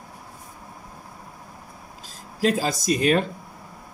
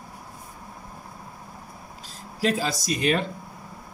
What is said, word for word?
Let us see here